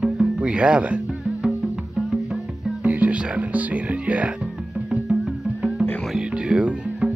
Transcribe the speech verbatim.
We have it. You just haven't seen it yet. And when you do,